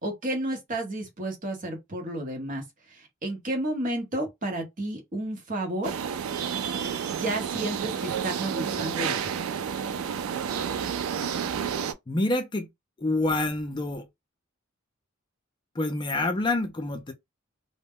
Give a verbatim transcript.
o qué no estás dispuesto a hacer por lo demás. ¿En qué momento para ti un favor ya sientes que están abusando de ti? Mira que cuando, pues, me hablan, como te